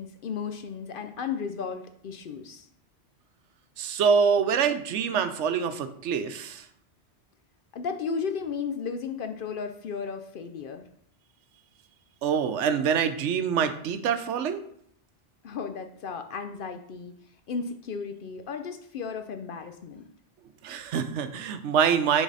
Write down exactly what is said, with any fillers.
emotions, and unresolved issues. So, when I dream I'm falling off a cliff, That usually means losing control or fear of failure. oh, and when I dream my teeth are falling, Oh, that's uh, anxiety, insecurity, or just fear of embarrassment. my mind